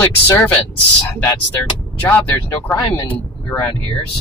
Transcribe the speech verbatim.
public servants. That's their job. There's no crime in around here. So